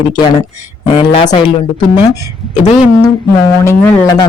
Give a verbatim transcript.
ഇരിക്കുകയാണ് എല്ലാ സൈഡിലും ഉണ്ട്. പിന്നെ ഇത് ഇന്ന് മോർണിംഗ് ഉള്ളതാണ്.